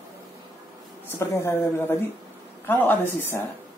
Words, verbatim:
seperti yang saya bilang tadi, kalau ada sisa,